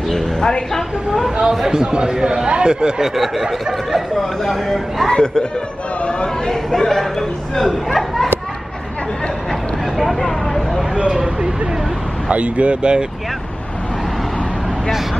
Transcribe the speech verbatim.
Yeah. Are they comfortable? Oh, they're so much fun. That's why I was out here. Yeah, looking silly. Are you good, babe? Yep. Yeah.